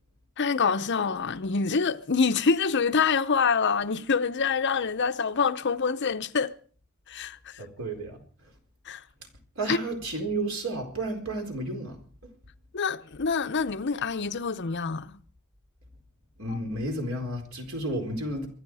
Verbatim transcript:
太搞笑了！你这个你这个属于太坏了，你们居然让人家小胖冲锋陷阵。啊，对的呀。那还有体重优势啊，不然不然怎么用啊？那那那你们那个阿姨最后怎么样啊？嗯，没怎么样啊，就就是我们就是